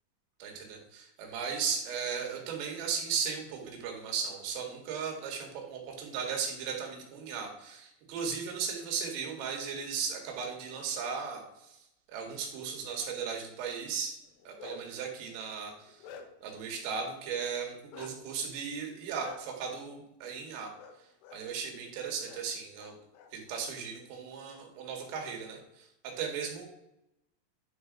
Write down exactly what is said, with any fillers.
Tá entendendo? É, Mas é, eu também, assim, sei um pouco de programação, só nunca achei uma uma oportunidade, assim, diretamente com I A. Inclusive, eu não sei se você viu, mas eles acabaram de lançar alguns cursos nas federais do país, eh, pelo menos aqui na, na do meu estado, que é um novo curso de I A, focado em I A. Aí eu achei bem interessante, assim, ó, ele está surgindo como uma, uma nova carreira, né? Até mesmo.